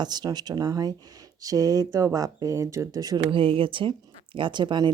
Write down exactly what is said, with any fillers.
গাছ নষ্ট না হয়। সেই তো বাপরে যুদ্ধ শুরু হয়ে গেছে, গাছে পানি